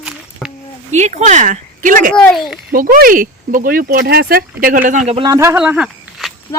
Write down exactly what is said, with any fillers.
কি খোৱা কি লাগে বগৰী বগৰী ওপৰতহে আছে এতিয়া ঘৰলৈ যাওঁগে বোলে আন্ধাৰ হ'ল আহা